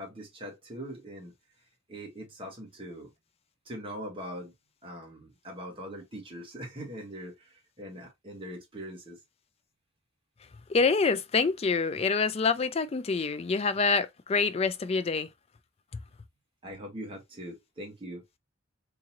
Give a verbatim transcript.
have this chat too, and it, it's awesome to to know about um, about other teachers and their and uh, and their experiences. It is. Thank you. It was lovely talking to you. You have a great rest of your day. I hope you have to. Thank you.